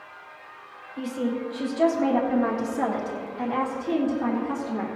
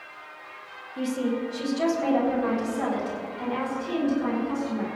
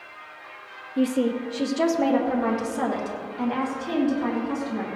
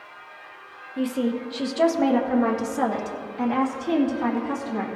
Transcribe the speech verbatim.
You see, she's just made up her mind to sell it, and asked him to find a customer.